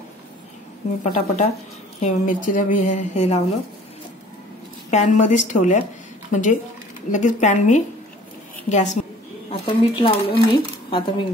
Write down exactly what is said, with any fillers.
मी पटापटा हे मिरचीला बी हे लावलं, पॅन मध्येच ठेवल्या म्हणजे लगेच पॅन मी गॅस. आता मीठ लावलं मी, आता मी